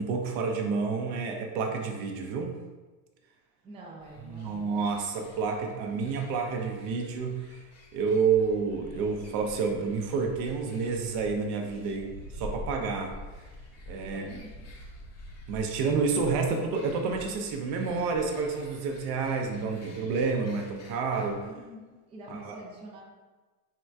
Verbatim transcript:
um pouco fora de mão é, é placa de vídeo, viu? Não, é, imagina. Nossa, placa, a minha placa de vídeo, eu, eu falo assim, eu me enforquei uns meses aí na minha vida aí, só para pagar. É, mas tirando isso, o resto é, tudo, é totalmente acessível. Memória, você paga uns duzentos reais, então não tem problema, não é tão caro. E dá pra você Ah, adicionar